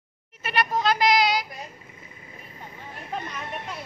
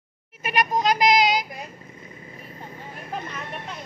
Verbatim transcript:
Dito na po kami. Ito, maaga pa eh.